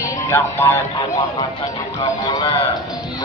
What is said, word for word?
Yang mau ke rumah makan juga boleh.